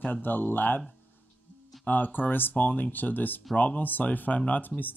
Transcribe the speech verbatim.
at the lab uh, corresponding to this problem. So if I'm not mistaken,